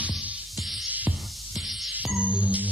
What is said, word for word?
(no speech)